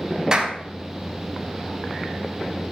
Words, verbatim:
(no speech)